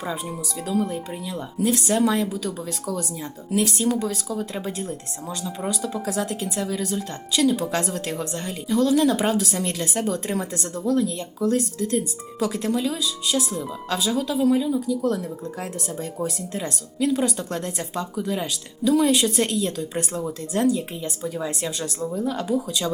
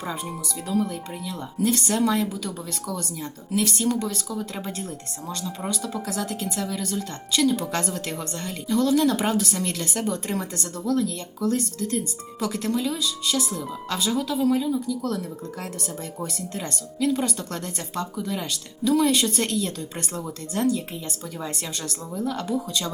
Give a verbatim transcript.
по-справжньому усвідомила і прийняла. Не все має бути обов'язково знято. Не всім обов'язково треба ділитися. Можна просто показати кінцевий результат, чи не показувати його взагалі. Головне, направду, самі для себе отримати задоволення, як колись в дитинстві. Поки ти малюєш – щаслива, а вже готовий малюнок ніколи не викликає до себе якогось інтересу. Він просто кладеться в папку до решти. Думаю, що це і є той пресловутий дзен, який, я сподіваюся, я вже зловила, або хоча б